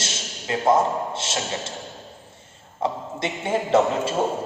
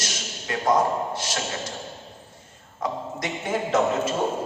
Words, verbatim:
व्यापार संगठन। अब देखते हैं डब्ल्यूटीओ